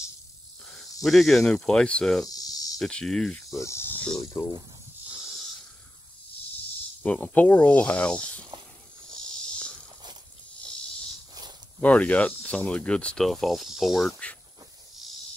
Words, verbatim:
We did get a new play set. It's used, but it's really cool. But my poor old house, I've already got some of the good stuff off the porch.